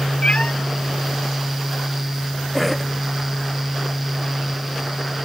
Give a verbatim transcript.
(no speech)